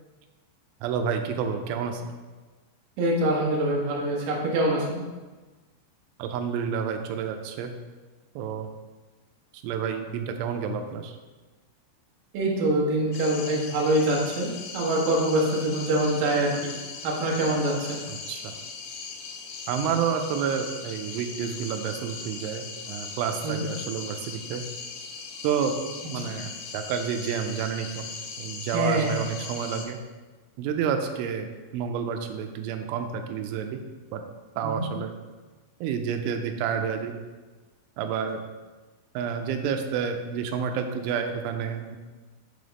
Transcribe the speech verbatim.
Hello ভাই, কি খবর? কেমন আছেন? এই তো আলহামদুলিল্লাহ ভাই ভালোই আছি। আপনি কেমন আছেন? আলহামদুলিল্লাহ ভাই, চলে যাচ্ছে। তো আসলে ভাই, দিনটা কেমন গেল আপনার? এই তো দিনকাল বেশ ভালোই যাচ্ছে। আমার কর্মব্যস্ত জীবন যেমন যায় আরকি। আপনার কেমন যাচ্ছে? আচ্ছা, আমারও আসলে এই উইকডেজ গুলা ব্যস্তই যায়। ক্লাস হুম, থাকে আসলে ভার্সিটিতে। তো আচ্ছা। মানে ঢাকার যে জ্যাম জানেনই তো, যাওয়া হ্যাঁ, আসায় অনেক সময় লাগে। যদিও আজকে মঙ্গলবার ছিল, একটু জ্যাম কম থাকে ইউজুয়ালি, বাট তাও হুম, আসলে এই যেতে যেতে টায়ার্ড হয়ে যাই। আবার আহ, যেতে আসতে যে সময়টা যায় ওখানে